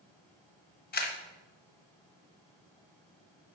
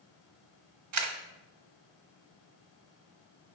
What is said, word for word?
(no speech)